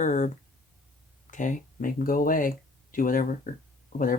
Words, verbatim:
herb. Okay, make them go away. Do whatever, whatever.